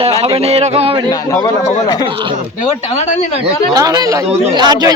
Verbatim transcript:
হবে না, এরকম হবে না, হবে না, হবে না। দেখো টানাটানি নয়, টানাটানি নয়।